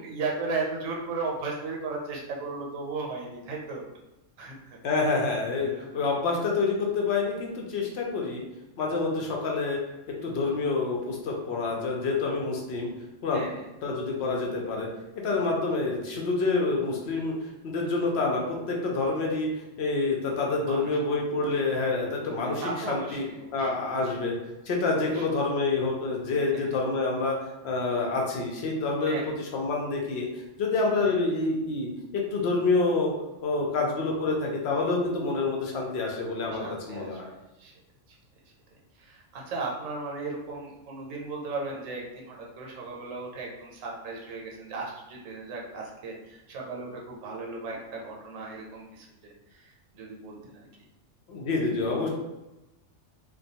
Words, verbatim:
ইয়া করে এত জোর করে অভ্যাস তৈরি করার চেষ্টা করল তবুও হয়নি, তাই তো? হ্যাঁ, হ্যাঁ, হ্যাঁ। এই ওই অভ্যাসটা তৈরি করতে পারিনি কিন্তু চেষ্টা করি মাঝে মধ্যে সকালে একটু ধর্মীয় পুস্তক পড়া। যে যেহেতু আমি মুসলিম, হ্যাঁ, কোরআনটা যদি পড়া যেতে পারে। এটার মাধ্যমে শুধু যে মুসলিমদের জন্য তা না, প্রত্যেকটা ধর্মেরই এই তা তাদের ধর্মীয় বই পড়লে হ্যাঁ, এটা একটা মানসিক শান্তি মানসিক আ আসবে। সেটা যেকোনো ধর্মেই হোক, যে, যে ধর্মে আমরা আ আছি সেই ধর্মের হ্যাঁ, প্রতি সম্মান দেখিয়ে যদি আমরা এই ই একটু ধর্মীয় ও কাজগুলো করে থাকি তাহলেও কিন্তু মনের মধ্যে শান্তি আসে বলে আমার কাছে শান্তি মনে হয়। আসবে। সেটাই, সেটাই, সেটাই। আচ্ছা আপনার মানে এরকম কোনদিন বলতে পারবেন যে একদিন হঠাৎ করে সকালবেলা উঠে একদম সারপ্রাইজড হয়ে গেছেন যে আশ্চর্য যে যাক আজকে সকালে উঠে খুব ভালো হলো বা একটা ঘটনা এরকম কিছু যে যদি বলতেন আরকি? জি, জি, জি, অবশ্যই।